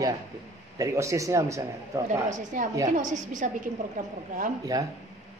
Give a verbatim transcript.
Ya, dari OSISnya misalnya. Atau dari apa? OSISnya, mungkin ya. OSIS bisa bikin program-program. Ya.